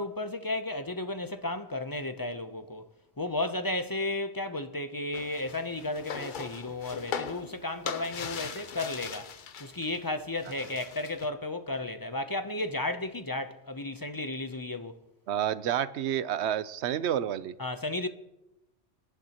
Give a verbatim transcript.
ऊपर से क्या है कि अजय देवगन ऐसे काम करने देता है लोगों को, वो बहुत ज़्यादा ऐसे क्या बोलते हैं कि ऐसा नहीं दिखाता कि मैं ऐसे हीरो हूँ और वैसे जो उससे काम करवाएंगे वो वैसे कर लेगा। उसकी ये खासियत है कि एक्टर के तौर पे वो कर लेता है। बाकी आपने ये जाट देखी, जाट अभी रिसेंटली रिलीज हुई है वो? आ, जाट ये आ, सनी देओल वाली? हाँ सनी देओल